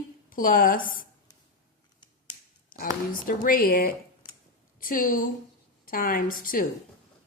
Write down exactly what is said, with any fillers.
plus, I'll use the red, two times two.